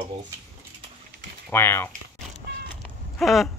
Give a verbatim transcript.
Wow. Huh.